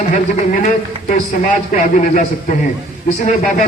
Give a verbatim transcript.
हर जगह मिले तो इस समाज को आगे ले जा सकते हैं। इसलिए बाबा